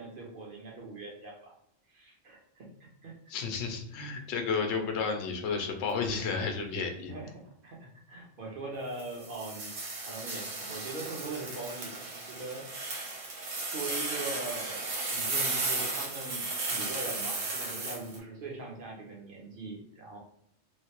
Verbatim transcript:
这个就不知道你说的是褒义的还是贬义的。我说的哦，你好像也，我觉得更多的是褒义的。我觉得作为一个已经是他们几个人嘛，基本都在五十岁上下这个年纪，然后